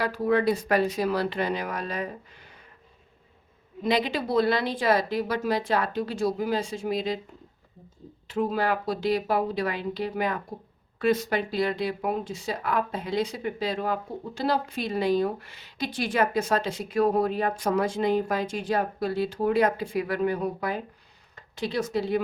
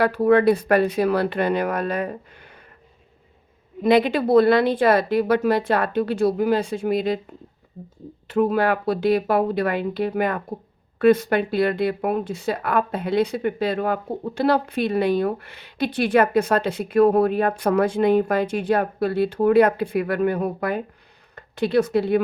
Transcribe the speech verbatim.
का थोड़ा डिस्पेल से मंथ रहने वाला है। नेगेटिव बोलना नहीं चाहती, बट मैं चाहती हूँ कि जो भी मैसेज मेरे थ्रू मैं आपको दे पाऊँ डिवाइन के, मैं आपको क्रिस्प एंड क्लियर दे पाऊँ, जिससे आप पहले से प्रिपेयर हो, आपको उतना फील नहीं हो कि चीज़ें आपके साथ ऐसी क्यों हो रही है, आप समझ नहीं पाए, चीज़ें आपके लिए थोड़ी आपके फेवर में हो पाए। ठीक है, उसके लिए